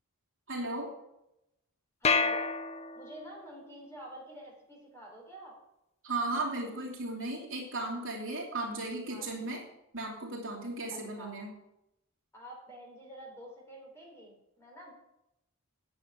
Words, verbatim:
Hello. Hello. मुझे ना नमकीन चावल की रेसिपी सिखा दोगे आप? हाँ हाँ बिल्कुल, क्यों नहीं। एक काम करिए, आप जाइए हाँ। किचन में। मैं आपको बताती हूँ कैसे अच्छा। बनाने हैं। आप बहन जी जरा दो सेकंड रुकेंगी? मैं ना